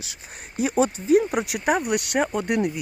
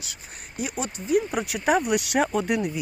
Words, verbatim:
І от він прочитав лише один вірш.